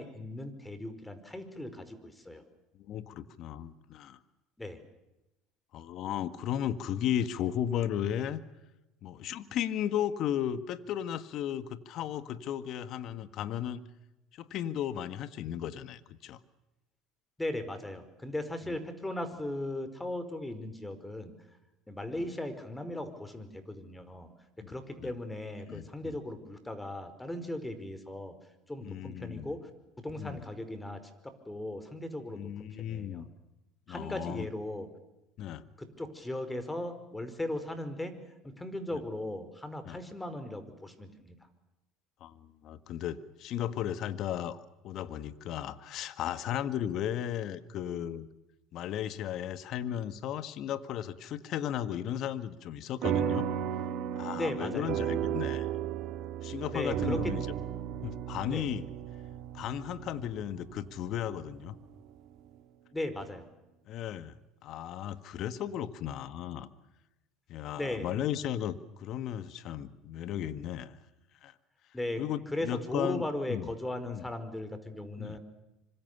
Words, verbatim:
있는 대륙이란 타이틀을 가지고 있어요. 어 그렇구나. 네. 네. 아 그러면 극이 조호바르에 뭐 쇼핑도 그 페트로나스 그 타워 그쪽에 하면은 가면은 쇼핑도 많이 할 수 있는 거잖아요. 그쵸? 네네, 맞아요. 근데 사실 음. 페트로나스 타워 쪽에 있는 지역은 말레이시아의 강남이라고 보시면 되거든요. 네, 음 그렇기 네. 때문에 그 상대적으로 물가가 다른 지역에 비해서 좀 높은 음. 편이고 부동산 음. 가격이나 집값도 상대적으로 높은 편이에요. 음. 한 가지 어. 예로 네. 그쪽 지역에서 월세로 사는데 네. 평균적으로 하나 네. 팔십만 원이라고 보시면 됩니다. 아 근데 싱가포르에 살다 오다 보니까 아 사람들이 왜 그 말레이시아에 살면서 싱가포르에서 출퇴근하고 이런 사람들도 좀 있었거든요. 아 네, 왜 그런지 맞아요. 알겠네. 싱가포르 네, 같은 경우는 그렇기 이제 네. 방이 방 한 칸 빌렸는데 그 두 배 하거든요. 네, 맞아요. 예. 아 그래서 그렇구나. 야 네. 말레이시아가 그런 면에서 참 매력이 있네. 예. 네, 그리고 그래서 약간 조호르바루에 음. 거주하는 음. 사람들 같은 네. 경우는